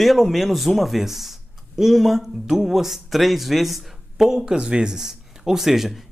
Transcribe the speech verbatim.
pelo menos uma vez. Uma, duas, três vezes, poucas vezes. Ou seja,